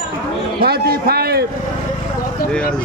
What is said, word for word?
forty-five.